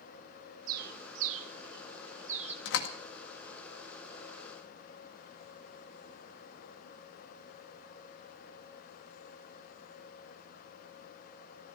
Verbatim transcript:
(no speech)